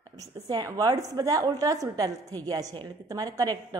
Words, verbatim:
words બધા ઉલટા સુલટા થઈ ગયા છે, એટલે કે તમારે કરેક્ટ